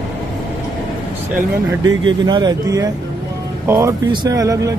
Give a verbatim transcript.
salmon हड्डी के बिना रहती है और पीस अलग अलग